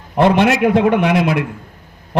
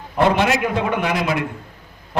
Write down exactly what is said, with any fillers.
ಅವ್ರ ಮನೆ ಕೆಲಸ ಕೂಡ ನಾನೇ ಮಾಡಿದ್ದೆ.